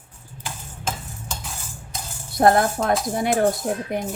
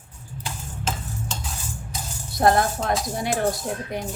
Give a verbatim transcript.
చాలా ఫాస్ట్గానే రోస్ట్ అయిపోతాయండి.